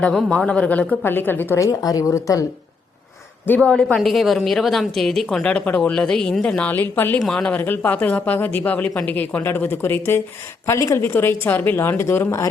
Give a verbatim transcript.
மாணவர்களுக்கு பள்ளிக்கல்வித்துறை அறிவுறுத்தல். தீபாவளி பண்டிகை வரும் இருபதாம் தேதி கொண்டாடப்பட உள்ளது. இந்த நாளில் பள்ளி மாணவர்கள் பாதுகாப்பாக தீபாவளி பண்டிகை கொண்டாடுவது குறித்து பள்ளிக்கல்வித்துறை சார்பில் ஆண்டுதோறும்